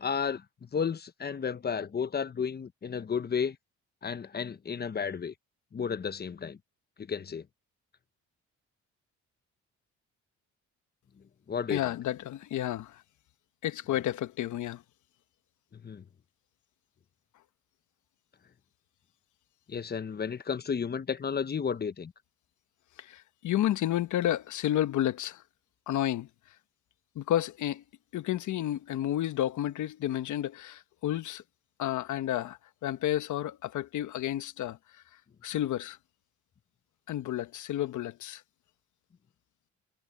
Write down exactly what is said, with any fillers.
are wolves and vampire. Both are doing in a good way and and in a bad way. Both at the same time. You can say. What do you Yeah, think? that uh, yeah, it's quite effective. Yeah. Hmm. Yes, and when it comes to human technology, what do you think? Humans invented uh, silver bullets. Annoying because uh, you can see in, in movies, documentaries, they mentioned wolves uh, and uh, vampires are effective against uh, silvers and bullets, silver bullets.